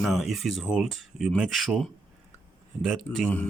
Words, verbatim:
Now if it's hold, you make sure that thing